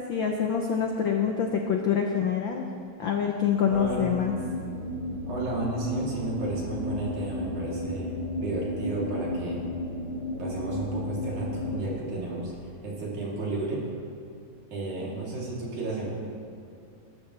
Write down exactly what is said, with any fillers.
Sí, hacemos unas preguntas de cultura general, a ver quién conoce Hola, más. hola, Vane, sí, sí, me parece muy buena idea, me parece divertido para que pasemos un poco este rato, ya que tenemos este tiempo libre. Eh, no sé si tú quieres em-